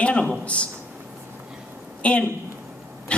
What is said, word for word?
animals. And